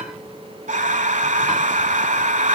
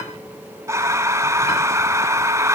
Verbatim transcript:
(no speech)